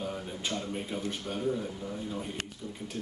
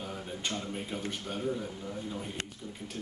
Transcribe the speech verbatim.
uh, and try to make others better. And, uh, you know, he, he's going to continue.